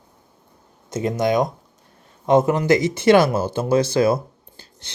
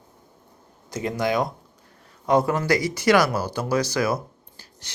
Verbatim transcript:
되겠나요? 어, 그런데 이 t라는 건 어떤 거였어요?